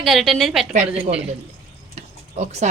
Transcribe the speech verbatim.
గరిటె అనేది పెట్టకూడదండి. ఒకసారి